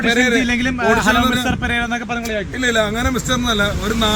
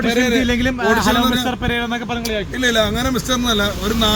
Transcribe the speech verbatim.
ഇല്ല ഇല്ല അങ്ങനെ മിസ്റ്റർ എന്നല്ല ഒരു